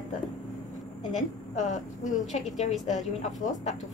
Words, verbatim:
and then uh, we will check if there is a urine outflow start to